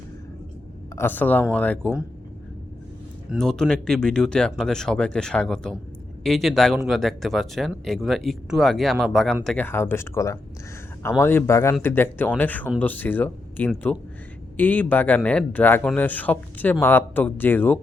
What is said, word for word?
আসসালামু আলাইকুম। নতুন একটি ভিডিওতে আপনাদের সবাইকে স্বাগতম। এই যে ড্রাগনগুলো দেখতে পাচ্ছেন, এগুলো একটু আগে আমার বাগান থেকে হারভেস্ট করা। আমার এই বাগানটি দেখতে অনেক সুন্দর ছিল, কিন্তু এই বাগানে ড্রাগনের সবচেয়ে মারাত্মক যে রোগ